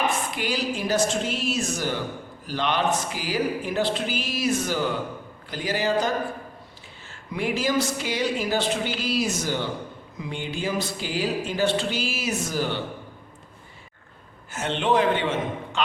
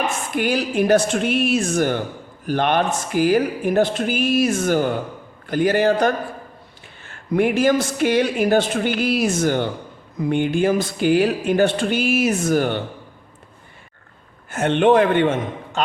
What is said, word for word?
Scale industries, large scale industries, clear है यहाँ तक। Medium scale industries, medium scale industries. Hello everyone,